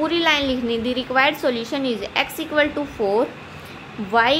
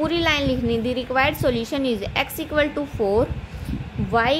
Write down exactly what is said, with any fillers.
पूरी लाइन लिखनी। The required solution is x equal to four, Y